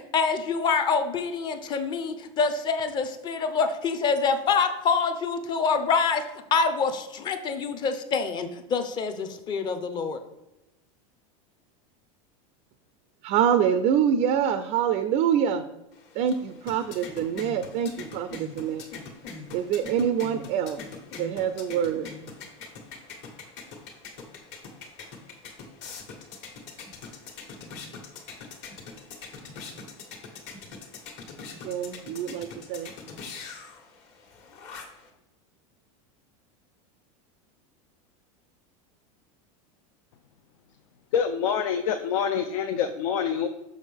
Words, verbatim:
as you are obedient to me, thus says the Spirit of the Lord. He says, if I called you to arise, I will strengthen you to stand, thus says the Spirit of the Lord. Hallelujah, hallelujah. Thank you, Prophetess Annette. Thank you, Prophetess Annette. Is there anyone else that has a word? So you would like to say? Good morning, good morning, and good morning.